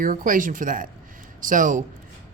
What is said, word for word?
your equation for that. So